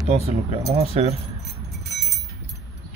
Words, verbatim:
Entonces lo que vamos a hacer